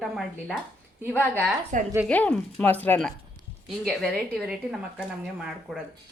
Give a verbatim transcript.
ಊಟ ಮಾಡಲಿಲ್ಲ. ಇವಾಗ ಸಂಜೆಗೆ ಮೊಸರನ್ನ ಹಿಂಗೆ ವೆರೈಟಿ ವೆರೈಟಿ ನಮ್ಮ ಅಕ್ಕ ನಮಗೆ ಮಾಡಿಕೊಡೋದು.